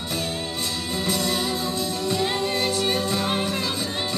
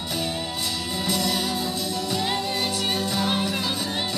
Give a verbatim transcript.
(no speech)